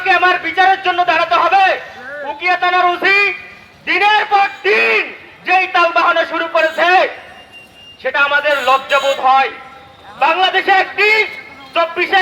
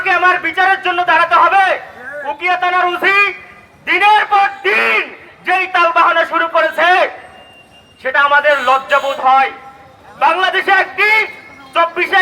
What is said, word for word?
আমার বিচারের জন্য দাঁড়াতে হবে। উকিয়া থানার ওসি দিনের পর দিন যেই তালবাহানা শুরু করেছে সেটা আমাদের লজ্জাবোধ হয়। বাংলাদেশে একটি চব্বিশে